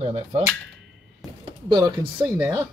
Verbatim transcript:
on that far. But I can see now